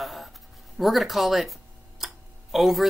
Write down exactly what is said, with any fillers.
we're going to call it Over